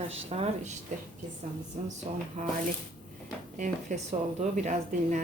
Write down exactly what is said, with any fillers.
Arkadaşlar işte pizzamızın son hali. Enfes oldu. Biraz dinlen.